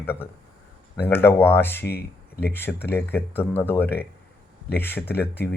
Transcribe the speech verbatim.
ത് നിങ്ങളുടെ വാശി ലക്ഷ്യത്തിലേക്ക് എത്തുന്നത് വരെ ലക്ഷ്യത്തിലെത്തി